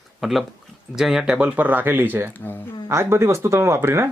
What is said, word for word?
મતલબ જે અહીંયા ટેબલ પર રાખેલી છે આ જ બધી વસ્તુ તમે વાપરી ને